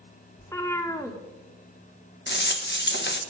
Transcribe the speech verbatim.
(no speech)